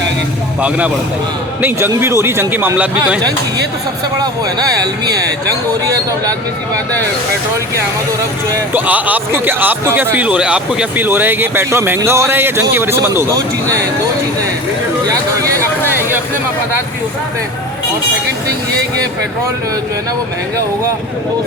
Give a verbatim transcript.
भागना पड़ता है। नहीं जंग भी हो रही, जंग के मामला भी तो हैं। जंग ये तो सबसे बड़ा वो है ना, अलमी है। जंग हो रही है तो लाजमी सी बात है पेट्रोल की आमद और रफ्त जो है। तो आ, आपको क्या आपको क्या फील हो रहा है आपको क्या फील हो रहा है कि पेट्रोल महंगा हो रहा है या जंग की वजह से बंद होगा? दो चीज़ें हैं दो चीज़ें हैं या तो ये अपने ये अपने मफादात भी हो सकते हैं, और सेकेंड थिंग ये कि पेट्रोल जो है ना वो महंगा होगा तो